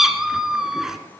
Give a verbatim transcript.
(no speech)